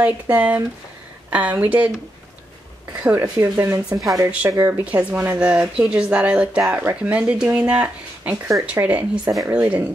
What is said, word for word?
like them. Um, we did coat a few of them in some powdered sugar because one of the pages that I looked at recommended doing that, and Kurt tried it and he said it really didn't